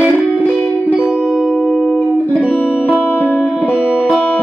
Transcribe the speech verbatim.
(no speech)